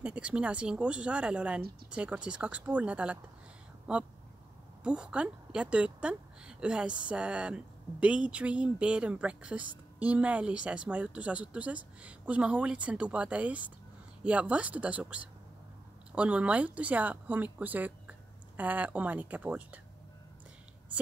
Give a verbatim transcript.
näiteks mina siin Koosu saarel olen seekord siis kaks pool nädalat. Ma puhkan ja töötan ühes Daydream Bed and Breakfast imelises majutusasutuses, kus ma hoolitsen tubade eest ja vastutasuks on mul majutus ja hommikusöök äh, omanike poolt.